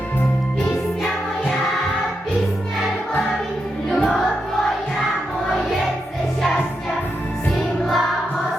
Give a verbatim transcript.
Пісня моя, пісня любові, любов твоя, моє це щастя, всім благословення.